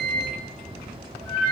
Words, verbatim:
(no speech)